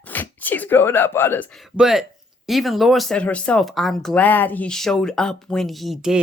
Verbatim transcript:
She's growing up on us. But even Laura said herself, I'm glad he showed up when he did.